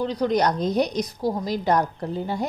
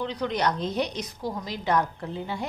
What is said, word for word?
थोड़ी थोड़ी आ गई है, इसको हमें डार्क कर लेना है।